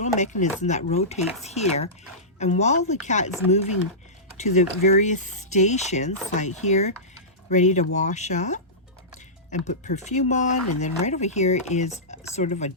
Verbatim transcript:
mechanism that rotates here, and while the cat is moving to the various stations, like here, ready to wash up and put perfume on, and then right over here is sort of a